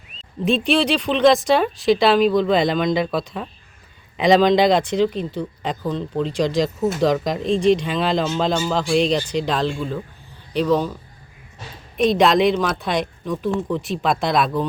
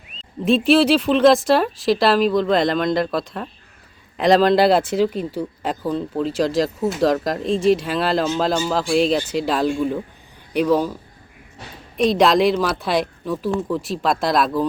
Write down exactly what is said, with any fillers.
দ্বিতীয় যে ফুল গাছটা সেটা আমি বলবো অ্যালামান্ডার কথা। অ্যালামান্ডা গাছেরও কিন্তু এখন পরিচর্যা খুব দরকার। এই যে ঢ্যাঙা লম্বা লম্বা হয়ে গেছে ডালগুলো এবং এই ডালের মাথায় নতুন কচি পাতার আগমন